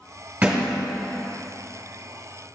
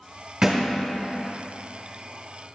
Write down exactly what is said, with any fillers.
(no speech)